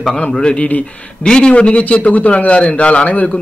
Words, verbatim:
நம்மளோட DD DD ஒரு நிகழ்ச்சியை தொகுத்து வழங்குகிறார் என்றால் அனைவருக்கும்